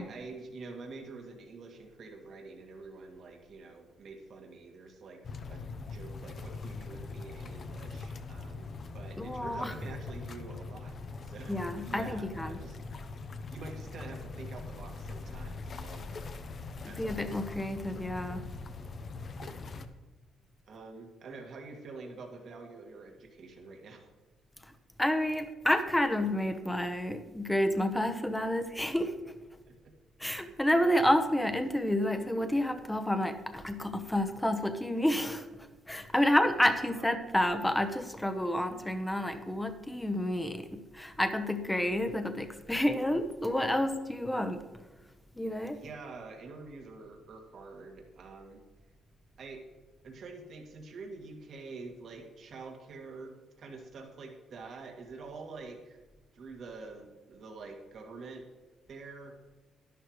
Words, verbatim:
I, you know, my major was in English and creative writing, and everyone, like, you know, made fun of me. There's, like, a joke, like, what can you do with B A in English? Um, but it turns out I can actually do a lot. So, yeah, yeah, I think you can. You might just kind of have to think out the box sometimes. Be a bit more creative, yeah. Um, I don't know, how are you feeling about the value of your education right now? I mean, I've kind of made my grades my personality. Whenever they ask me at interviews, like, so what do you have to offer? I'm like, I got a first class, what do you mean? I mean, I haven't actually said that, but I just struggle answering that. Like, what do you mean? I got the grades, I got the experience. What else do you want? You know? Yeah, interviews are, are hard. Um, I, I'm trying to think, since you're in the U K, like, childcare kind of stuff like that, is it all, like, through the, the like, government there?